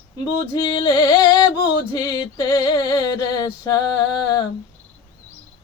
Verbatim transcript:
বুঝিলে বুঝিতে রে শ্যাম